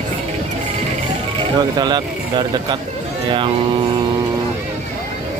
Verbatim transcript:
Coba kita lihat dari dekat yang